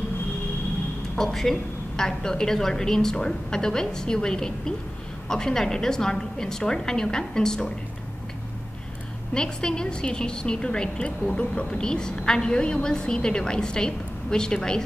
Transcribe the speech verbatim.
option that uh, it is already installed. Otherwise you will get the option that it is not installed and you can install it. Okay. Next thing is you just need to right click, go to properties, and here you will see the device type, which device